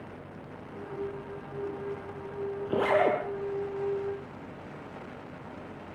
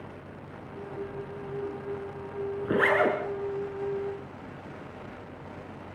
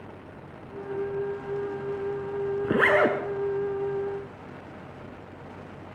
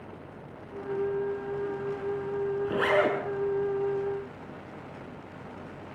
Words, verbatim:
(no speech)